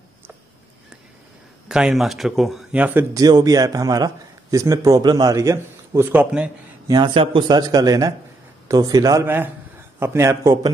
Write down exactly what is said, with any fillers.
Kine master को, या फिर जो भी ऐप है हमारा जिसमें प्रॉब्लम आ रही है उसको अपने यहाँ से आपको सर्च कर लेना है। तो फिलहाल मैं अपने ऐप को ओपन